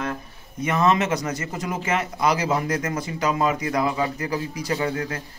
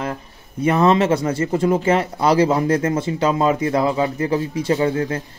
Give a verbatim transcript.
है, यहाँ में कसना चाहिए। कुछ लोग क्या आगे बांध देते हैं, मशीन टाप मारती है, धागा काटती है, कभी पीछे कर देते हैं,